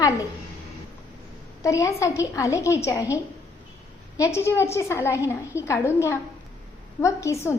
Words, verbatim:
आले, तर यासाठी आले घ्यायचे आहे. याची जी वरची साल आहे ना ही काढून घ्या व किसून